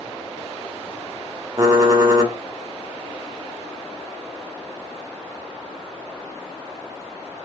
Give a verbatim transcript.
(no speech)